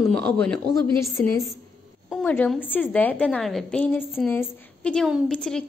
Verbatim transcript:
Kanalıma abone olabilirsiniz. Umarım siz de dener ve beğenirsiniz. Videomu bitirirken